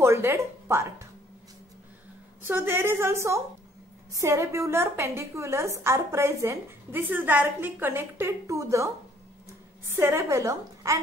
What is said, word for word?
folded part. So there is also cerebellar pedunculus are present. This is directly connected to the cerebellum and